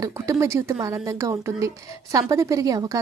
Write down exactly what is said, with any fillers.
కుటుంబ జీవితం ఆనందంగా ఉంటుంది. సంపద పెరిగే అవకాశం